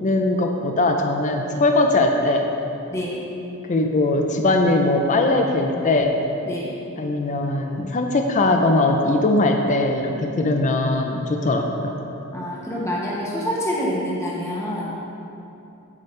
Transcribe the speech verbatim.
는 것보다 저는 설거지할 때 그리고 집안일 뭐 빨래 갤 때 아니면 산책하거나 어디 이동할 때 이렇게 들으면 좋더라고요. 아 그럼 만약에 소설책을 읽는다면